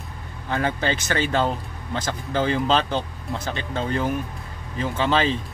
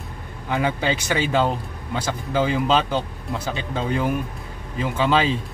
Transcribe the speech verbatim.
uh, nagpa-x-ray daw, masakit daw yung batok, masakit daw yung yung kamay.